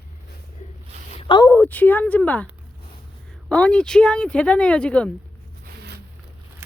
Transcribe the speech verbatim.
어우, 취향 좀 봐. 어머니 취향이 대단해요 지금.